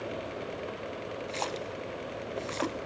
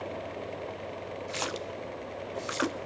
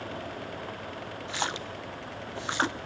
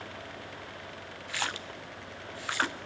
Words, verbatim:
(no speech)